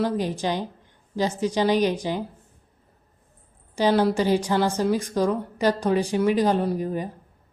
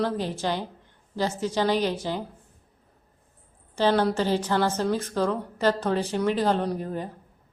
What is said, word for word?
घ्यायचं आहे, जास्तीच्या नाही घ्यायचं आहे। त्यानंतर हे छान असं मिक्स करू, त्यात थोडेसे मीठ घालून घेऊया।